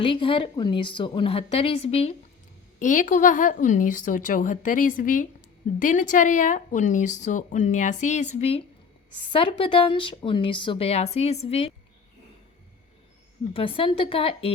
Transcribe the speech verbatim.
घर उन्नीस सौ उनहत्तर ईस्वी, एक वह उन्नीस सौ चौहत्तर ईस्वी, दिनचर्या उन्नीस सौ उन्यासी ईस्वी, सर्पदंश उन्नीस सौ बयासी ईस्वी, बसंत का